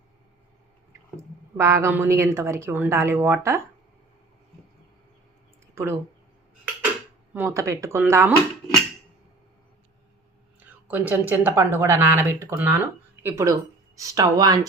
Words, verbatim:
బాగా మునిగేంత వరకు ఉండాలి వాటర్. ఇప్పుడు మూత పెట్టుకుందాము. కొంచెం చింతపండు కూడా నానబెట్టుకున్నాను. ఇప్పుడు స్టవ్ ఆన్